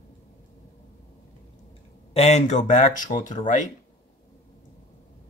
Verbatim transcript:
And go back, scroll to the right.